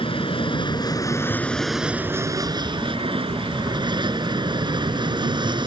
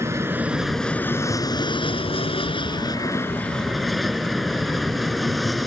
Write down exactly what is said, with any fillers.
(no speech)